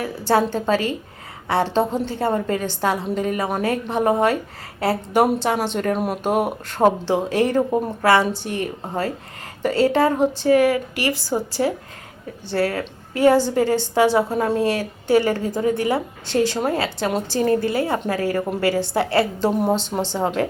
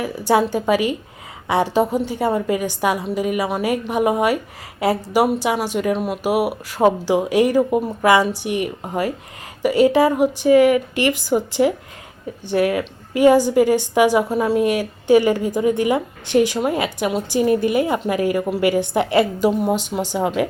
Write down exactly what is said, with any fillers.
জানতে পারি, আর তখন থেকে আমার বেরেস্তা আলহামদুলিল্লাহ অনেক ভালো হয়, একদম চানাচুরের মতো শব্দ, এই রকম ক্রাঞ্চি হয়। তো এটার হচ্ছে টিপস হচ্ছে যে পেঁয়াজ বেরেস্তা যখন আমি তেলের ভিতরে দিলাম সেই সময় এক চামচ চিনি দিলেই আপনার এইরকম বেরেস্তা একদম মসমসে হবে।